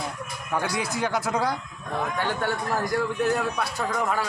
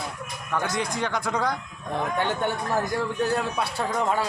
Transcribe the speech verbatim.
কাকে দিয়েছি এক আটশো টাকা? তাহলে তাহলে তোমার হিসেবে বুঝতে আমি পাঁচ ছশো টাকা ভাড়া